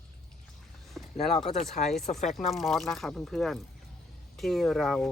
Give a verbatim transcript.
แล้วเราก็จะใช้สแฟกนัมมอสนะคะเพื่อนๆที่เรา